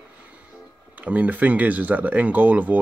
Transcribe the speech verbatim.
I mean, the thing is, is that the end goal of all